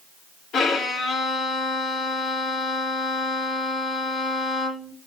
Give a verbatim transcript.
(no speech)